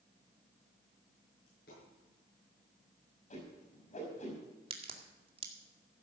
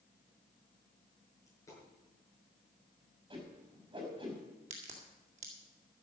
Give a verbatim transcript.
(no speech)